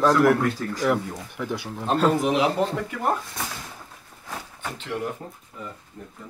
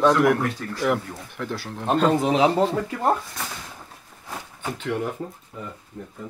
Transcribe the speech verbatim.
Also im richtigen Studio. Ja, hat er schon drin. Haben wir unseren Rambock mitgebracht? Zum Türen öffnen? Ja, nicht drin.